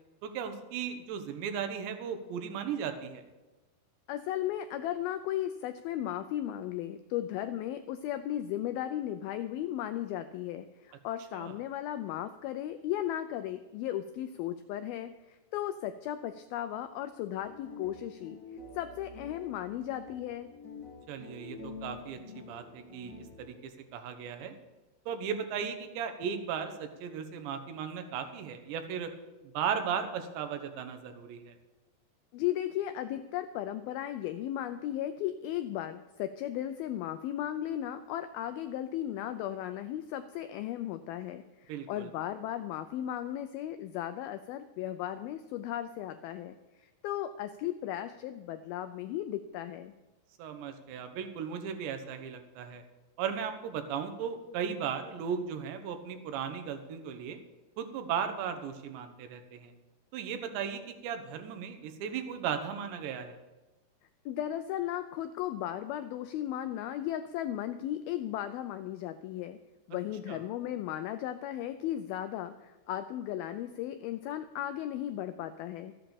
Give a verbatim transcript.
तो क्या उसकी जो ज़िम्मेदारी है वो पूरी मानी जाती है? असल में अगर ना कोई सच में माफी मांग ले तो धर्म में उसे अपनी जिम्मेदारी निभाई हुई मानी जाती है। और अच्छा। सामने वाला माफ करे या ना करे ये उसकी सोच पर है। तो सच्चा पछतावा और सुधार की कोशिश ही सबसे अहम मानी जाती है। चलिए, ये तो काफ़ी अच्छी बात है कि इस तरीके से कहा गया है। तो अब ये बताइए कि क्या एक बार सच्चे दिल से माफ़ी माँगना काफ़ी है या फिर बार-बार पछतावा जताना ज़रूरी है? जी देखिए, अधिकतर परंपराएं यही मानती है कि एक बार सच्चे दिल से माफी मांग लेना और आगे गलती ना दोहराना ही सबसे अहम होता है। और बिल्कुल। बार बार माफी मांगने से ज्यादा असर व्यवहार में सुधार से आता है। तो असली प्रायश्चित बदलाव में ही दिखता है। समझ गया। बिल्कुल, मुझे भी ऐसा ही लगता है। और मैं आपको बताऊँ तो कई बार लोग जो हैं वो अपनी पुरानी गलतियों के लिए खुद को बार-बार दोषी मानते रहते हैं। तो ये बताइए कि क्या धर्म में इसे भी कोई बाधा माना गया है? दरअसल ना खुद को बार बार दोषी मानना ये अक्सर मन की एक बाधा मानी जाती है। वहीं अच्छा। धर्मों में माना जाता है कि ज्यादा आत्मग्लानि से इंसान आगे नहीं बढ़ पाता है।